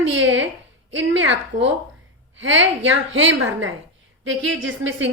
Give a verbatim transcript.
ये इनमें आपको है या हैं भरना है। देखिए जिसमें